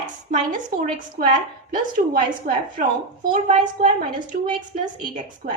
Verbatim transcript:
x minus four x square plus two y square from four y square minus two x plus eight x square.